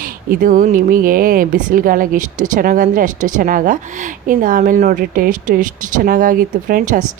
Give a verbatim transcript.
ಇದು ನಿಮಗೆ ಬಿಸಿಲುಗಾಲಕ್ಕೆ ಎಷ್ಟು ಚೆನ್ನಾಗಂದರೆ ಅಷ್ಟು ಚೆನ್ನಾಗಿ. ಇನ್ನು ಆಮೇಲೆ ನೋಡಿರಿ ಟೇಸ್ಟ್ ಎಷ್ಟು ಚೆನ್ನಾಗಾಗಿತ್ತು ಫ್ರೆಂಡ್ಸ್. ಅಷ್ಟು